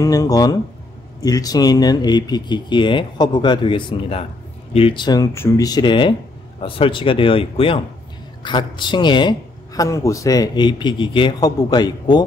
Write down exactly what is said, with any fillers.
있는 건 일 층에 있는 에이피 기기의 허브가 되겠습니다. 일 층 준비실에 설치가 되어 있고요. 각 층에 한 곳에 에이피 기기의 허브가 있고